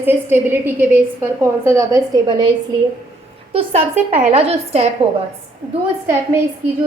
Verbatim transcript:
से स्टेबिलिटी के बेस पर कौन सा ज़्यादा स्टेबल है इसलिए। तो सबसे पहला जो स्टेप होगा, दो स्टेप में इसकी जो